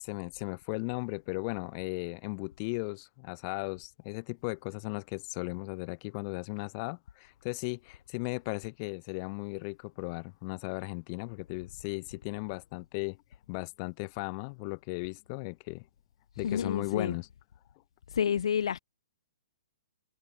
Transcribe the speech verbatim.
Se me, se me fue el nombre, pero bueno, eh, embutidos, asados, ese tipo de cosas son las que solemos hacer aquí cuando se hace un asado. Entonces sí, sí me parece que sería muy rico probar un asado de Argentina, porque te- sí, sí tienen bastante, bastante fama, por lo que he visto, de que, de que son muy Sí, buenos. sí, sí, la